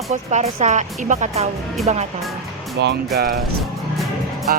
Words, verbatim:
Tapos para sa iba ka tao, iba nga tao. Bongga.